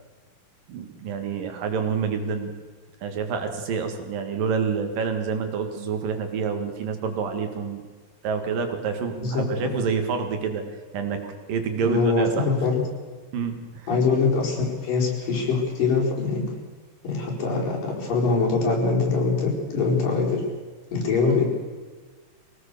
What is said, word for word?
يعني حاجة مهمة جدا، أنا شايفها أساسية أصلا. يعني لولا ال- فعلا زي ما أنت قلت الظروف اللي إحنا فيها، وإن في ناس برضه عقليتهم بتاع وكده، كنت هشوف هبقى بالظبط. شايفه زي فرض كده، يعني إنك إيه تتجوز هو مثلا فعلا صاحبك. فرد. مم. عايز أقول لك أصلا في ناس، في شيوخ كتيرة ف- يعني يعني حتى فرضوا على الموضوع ده، إن أنت لو أنت لو أنت قادر إنك تجيبها